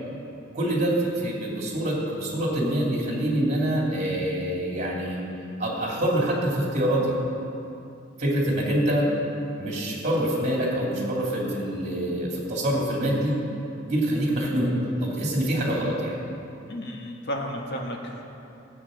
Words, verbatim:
كل ده في بصورة بصورةٍ ما بيخلّيني إن أنا آآ يعني أبقى حُر حتى في اختياراتي. فكرة إنّك أنت مش حُر في مالك أو مش حُر في في ال في التصرُّف المادي، دي بتخلّيك مخنوق أو بتحس إن في حاجة غلط يعني. إمم، إمم، إمم، فاهمك، فاهمك.